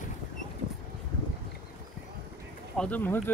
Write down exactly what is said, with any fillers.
Adım Hıdır.